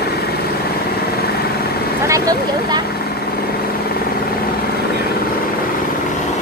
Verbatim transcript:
Hôm nay cứng dữ ta.